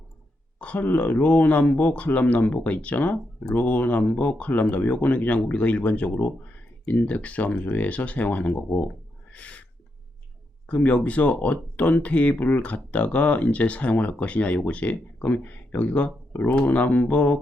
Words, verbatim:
컬러, 로 넘버, 컬럼 넘버가 있잖아. 로 넘버, 컬럼 넘버. 요거는 그냥 우리가 일반적으로 인덱스 함수에서 사용하는 거고. 그럼 여기서 어떤 테이블을 갖다가 이제 사용을 할 것이냐 요거지. 그럼 여기가 로 넘버,